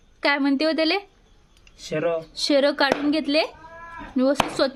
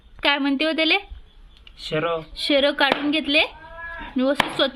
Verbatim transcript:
काय म्हणते हो त्याले, शेर शेर काढून घेतले व्यवस्थित स्वच्छ